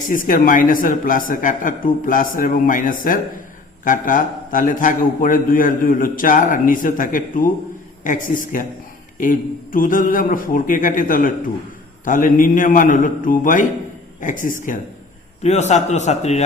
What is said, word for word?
Square মাইনাসের প্লাসের কাটা, টু প্লাসের এবং মাইনাসের কাটা, তাহলে থাকে উপরে দুই আর দুই হলো চার, আর নিচে থাকে টু এক্স স্কয়ার। এই টু তে যদি আমরা ফোর কে কাটি তাহলে টু, তাহলে নির্ণয় মান হলো টু বাই এক্স স্কয়ার। প্রিয় ছাত্র ছাত্রীরা,